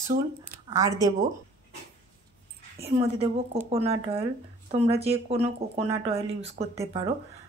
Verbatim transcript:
চুল আর দেব এর মধ্যে দেব কোকোনাট অয়েল তোমরা যে কোনো কোকোনাট অয়েল ইউজ করতে পারো